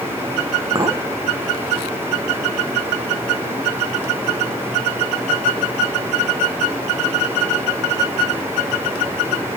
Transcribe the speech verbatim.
(no speech)